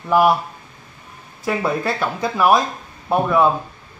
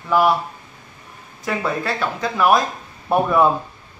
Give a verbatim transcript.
Lò. Trang bị các cổng kết nối bao gồm